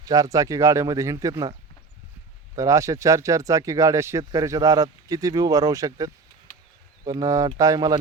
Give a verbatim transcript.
चार चाकी गाड्यामध्ये हिंडतात ना, तर अशा चार चार चाकी गाड्या शेतकऱ्याच्या दारात किती बी उभा राहू शकतात, पण टायमाला